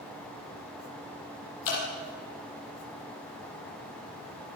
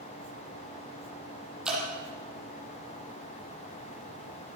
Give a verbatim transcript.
(no speech)